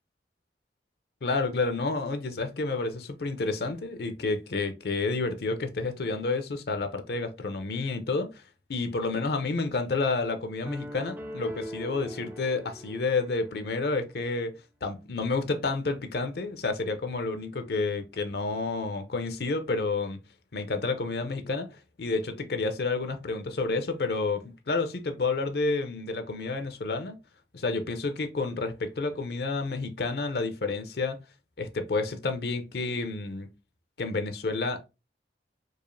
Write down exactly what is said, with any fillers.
Claro, claro, no, oye, ¿sabes qué? Me parece súper interesante y que, que, que divertido que estés estudiando eso, o sea, la parte de gastronomía y todo. Y por lo menos a mí me encanta la, la comida mexicana. Lo que sí debo decirte así de, de primero es que tam- no me gusta tanto el picante, o sea, sería como lo único que, que no coincido, pero me encanta la comida mexicana. Y de hecho te quería hacer algunas preguntas sobre eso, pero claro, sí, te puedo hablar de, de la comida venezolana. O sea, yo pienso que con respecto a la comida mexicana, la diferencia este, puede ser también que, mm, que en Venezuela